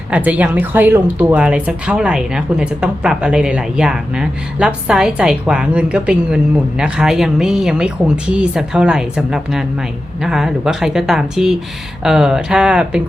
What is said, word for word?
อาจจะยังไม่ค่อยลงตัวอะไรสักเท่าไหร่นะคุณอาจจะต้องปรับอะไรหลายๆอย่างนะรับซ้ายจ่ายขวาเงินก็เป็นเงินหมุนนะคะยังไม่ยังไม่คงที่สักเท่าไหร่สำหรับงานใหม่นะคะหรือว่าใครก็ตามที่เอ่อถ้าเป็น